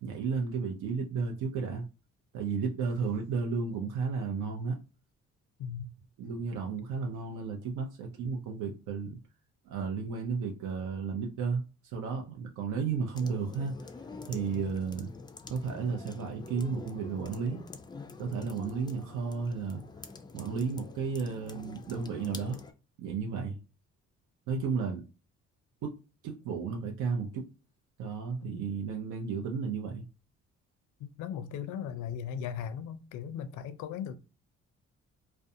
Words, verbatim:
nhảy lên cái vị trí leader trước cái đã. Tại vì leader thường leader lương cũng khá là ngon á, lương dao động cũng khá là ngon, nên là trước mắt sẽ kiếm một công việc về uh, liên quan đến việc uh, làm leader. Sau đó còn nếu như mà không được ha thì uh, có thể là sẽ phải kiếm một công việc về quản lý, có thể là quản lý nhà kho hay là quản lý một cái uh, đơn vị nào đó dạng như vậy. Nói chung là mức chức vụ nó phải cao một chút đó, thì đang đang dự tính là như vậy. Đó, mục tiêu đó là là dài hạn đúng không, kiểu mình phải cố gắng được